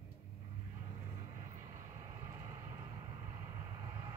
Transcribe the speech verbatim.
(no speech)